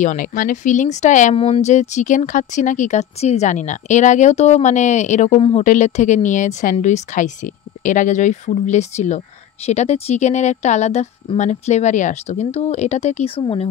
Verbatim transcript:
অনেক, মানে ফিলিংসটা এমন যে চিকেন খাচ্ছি না কি খাচ্ছি জানি না। এর আগেও তো মানে এরকম হোটেলের থেকে নিয়ে স্যান্ডউইচ খাইছি, এর আগে যে ফুড ব্লেস ছিল সেটাতে চিকেনের একটা আলাদা মানে ফ্লেভারই আসতো, কিন্তু এটাতে কিছু মনে